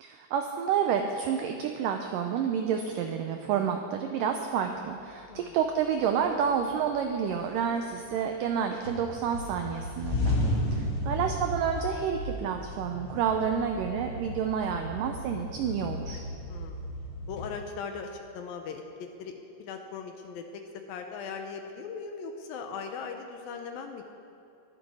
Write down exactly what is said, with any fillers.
Aslında evet, çünkü iki platformun video süreleri ve formatları biraz farklı. TikTok'ta videolar daha uzun olabiliyor. Reels ise genellikle doksan saniye sınırlı. Paylaşmadan önce her iki platformun kurallarına göre videonu ayarlaman senin için iyi olur. Hımm. Bu araçlarda açıklama ve etiketleri iki platform için de tek seferde ayarlayabiliyor muyum yoksa ayrı ayrı düzenlemem mi